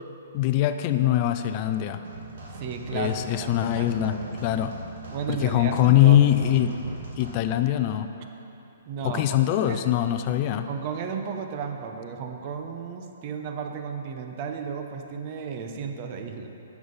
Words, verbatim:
Diría que Nueva Zelanda Sí, claro, es, es Nueva una isla, Zelanda. claro. Bueno, en Porque Hong realidad Kong son y, dos. y, y Tailandia no. Ok, No, son Hong Kong dos, es, no, no sabía. Hong Kong era un poco trampa, porque Hong Kong tiene una parte continental y luego pues tiene cientos de islas.